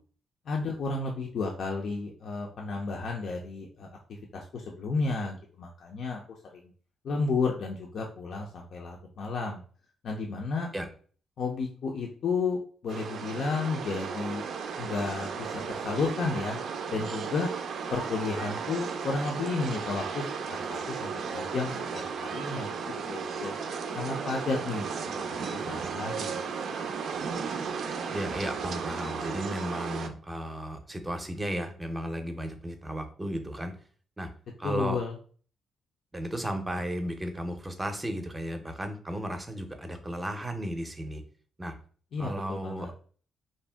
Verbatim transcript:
Ada kurang lebih dua kali, eee, penambahan dari, eee, aktivitasku sebelumnya gitu, makanya aku sering lembur dan juga pulang sampai larut malam. Nah, di mana Ya, hobiku itu boleh dibilang jadi nggak bisa tersalurkan ya, dan juga perkuliahanku kurang lebih menyita waktu sekitar satu sampai dua jam setiap harinya gitu, dan sangat padat nih seperti sehari-hari. iya iya, paham paham. Jadi memang, eee, situasinya ya memang lagi banyak menyita waktu gitu kan. Nah, kalau Betul. dan itu sampai bikin kamu frustasi gitu kan ya, bahkan kamu merasa juga ada kelelahan nih di sini. Nah, Iya betul kalau banget.